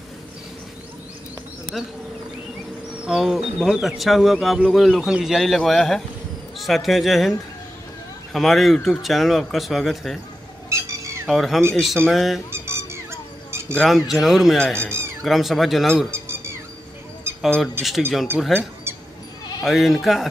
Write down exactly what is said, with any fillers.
और बहुत अच्छा हुआ कि आप लोगों ने लोखंड की जाली लगवाया है। साथियों जय हिंद, हमारे यूट्यूब चैनल में आपका स्वागत है। और हम इस समय ग्राम जनौर में आए हैं, ग्राम सभा जनौर और डिस्ट्रिक्ट जौनपुर है। और इनका